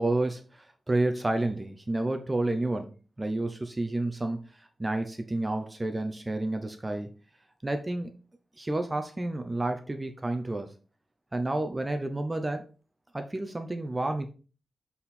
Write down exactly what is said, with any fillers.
always prayed silently. He never told anyone. But I used to see him some nights sitting outside and staring at the sky. And I think he was asking life to be kind to us. And now when I remember that, I feel something warm